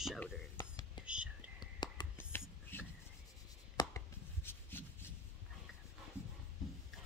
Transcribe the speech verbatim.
shoulders. Your shoulders. Okay.